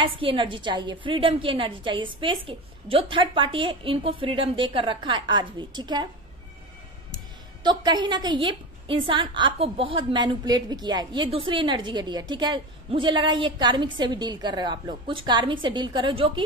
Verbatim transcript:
की एनर्जी चाहिए, फ्रीडम की एनर्जी चाहिए, स्पेस की। जो थर्ड पार्टी है इनको फ्रीडम देकर रखा है आज भी, ठीक है। तो कहीं ना कहीं ये इंसान आपको बहुत मैनिपुलेट भी किया है। ये दूसरी एनर्जी के लिए, ठीक है। मुझे लग रहा है ये कार्मिक से भी डील कर रहे हो आप लोग, कुछ कार्मिक से डील कर रहे हो जो कि